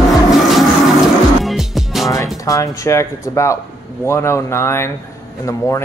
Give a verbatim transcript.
All right, time check. It's about one oh nine in the morning.